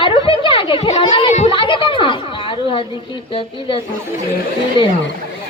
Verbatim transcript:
दारू पे क्या आगे खिलौना ले भुला के तुम दारू हदी की कपी ले हम